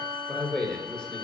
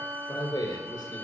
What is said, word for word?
But I waited, listening